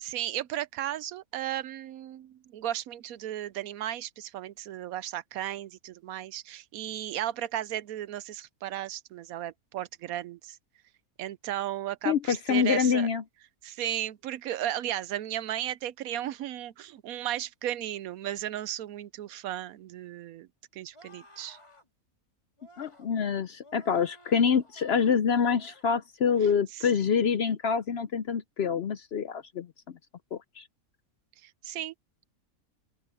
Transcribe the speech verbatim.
Sim, eu por acaso hum, gosto muito de, de animais, principalmente lá está cães e tudo mais. E ela por acaso é de, não sei se reparaste, mas ela é porte grande, então acaba Sim, por ser pareceu-me essa. grandinha. Sim, porque aliás a minha mãe até queria um, um mais pequenino, mas eu não sou muito fã de, de cães pequenitos. Mas, epá, os pequenitos às vezes é mais fácil eh, para gerir em casa e não tem tanto pelo, mas yeah, os grandes também são fofos. Sim,